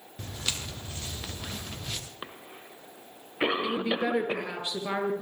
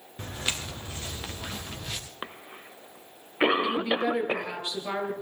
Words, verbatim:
It would be better, perhaps, if I were